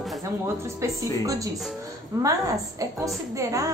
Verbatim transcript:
fazer um outro específico Sim. disso. Mas é considerar